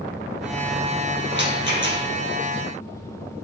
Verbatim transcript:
(no speech)